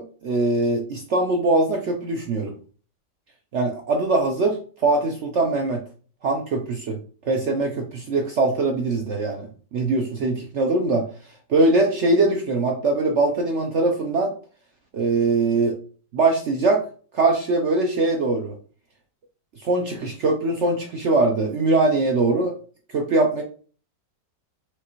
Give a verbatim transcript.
e, İstanbul Boğazı'na köprü düşünüyorum. Yani adı da hazır. Fatih Sultan Mehmet Han Köprüsü. F S M Köprüsü diye kısaltırabiliriz de yani. Ne diyorsun? Senin fikrini alırım da. Böyle şeyde düşünüyorum. Hatta böyle Baltaliman tarafından e, başlayacak. Karşıya böyle şeye doğru. Son çıkış. Köprünün son çıkışı vardı. Ümraniye'ye doğru. Köprü yapmak